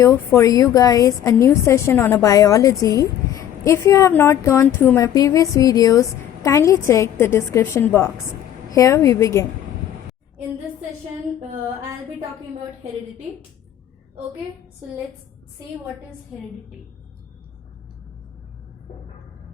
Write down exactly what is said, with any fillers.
For you guys, a new session on a biology. If you have not gone through my previous videos, kindly check the description box. Here we begin. In this session, uh, I'll be talking about heredity. Okay, so let's see what is heredity.